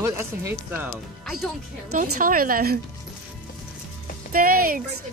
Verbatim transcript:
Essie hates them. I don't care. Don't tell her that. Thanks.